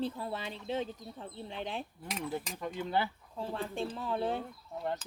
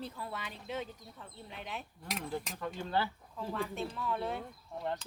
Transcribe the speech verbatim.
มีของหวานอีกเด้อจะกินข้าวอิ่มไรได้อืมจะกินข้าวอิ่มนะของหวานเต็มหม้อเลยของหวาน